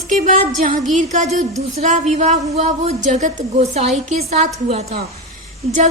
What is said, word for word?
इसके बाद जहांगीर का जो दूसरा विवाह हुआ वो जगत गोसाई के साथ हुआ था। जब